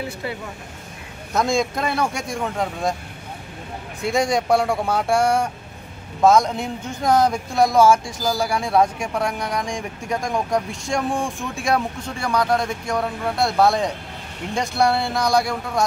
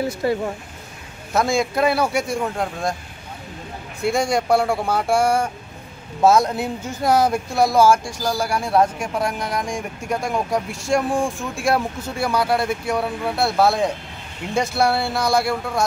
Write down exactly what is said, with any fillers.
తను ఎక్కడైనా ఒకే తిరుగుంటాడు బ్రదర్. సీరియస్గా చెప్పాలంటే ఒక మాట, బాల నేను చూసిన వ్యక్తులలో ఆర్టిస్టులలో కానీ రాజకీయ పరంగా కానీ వ్యక్తిగతంగా ఒక విషయము సూటిగా ముక్కు సూటిగా మాట్లాడే వ్యక్తి ఎవరు అనుకుంటే అది బాలయ్య. ఇండస్ట్రీలోనైనా అలాగే ఉంటారు.